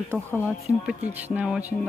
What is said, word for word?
То халат симпатичный очень.